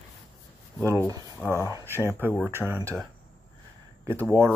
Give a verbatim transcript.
little uh, shampoo we're trying to get the water